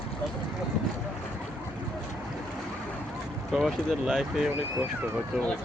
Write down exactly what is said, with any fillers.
প্রবাসীদের লাইফে অনেক কষ্ট, হয়তো